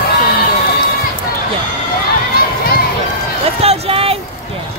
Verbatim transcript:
Yeah. Let's go, Jay. Yeah.